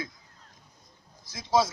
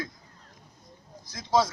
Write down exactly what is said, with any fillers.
Se tu